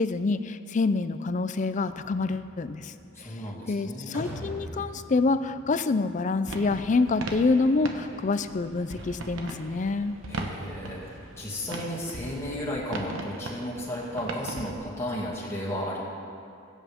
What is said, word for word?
ずに生命の可能性が高まるんです。そうなんですで、ね。最近に関してはガスのバランスや変化っていうのも詳しく分析していますね。へえ、実際に生命由来かもと注目されたガスのパターンや事例はあり